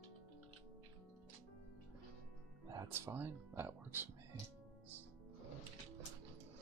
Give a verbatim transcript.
That's fine. That works for me.